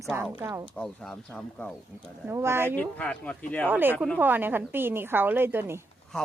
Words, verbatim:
สามเก้าเก้าสามสามเก้าหนูว่าอยู่โอ้เลยคุณพ่อเนี่ยขันปีนี่เขาเลยตัวนี้